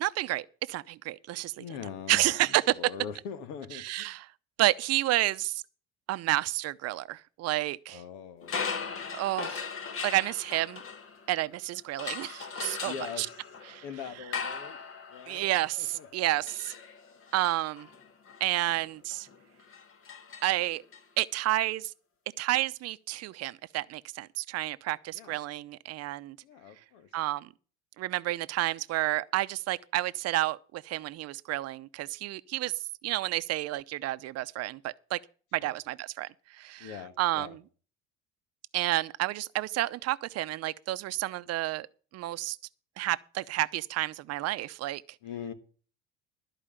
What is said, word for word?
Not been great. It's not been great. Let's just leave it at Yeah, that. sure. But he was a master griller. Like, Oh. oh, like I miss him and I miss his grilling so much. Yes, in that order, right? Yes, yes. Um, and I it ties it ties me to him, if that makes sense, trying to practice Yeah, grilling and yeah, of course. um remembering the times where I just like I would sit out with him when he was grilling because he he was, you know, when they say like your dad's your best friend, but like my dad was my best friend. Yeah, yeah. Um and I would just I would sit out and talk with him and like those were some of the most hap like the happiest times of my life. Like Mm.